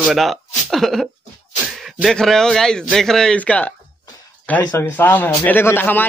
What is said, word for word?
बना। देख रहे हो गाइस, देख रहे हो इसका गाइस, अभी शाम है। अभी देखो हमारे